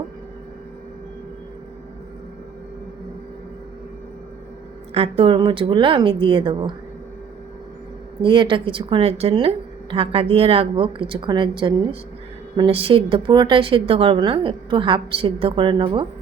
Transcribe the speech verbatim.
আর তরমুজগুলো আমি দিয়ে দেবো, দিয়ে এটা কিছুক্ষণের জন্য ঢাকা দিয়ে রাখবো কিছুক্ষণের জন্য, মানে সিদ্ধ পুরোটাই সিদ্ধ করব না, একটু হাফ সিদ্ধ করে নেব।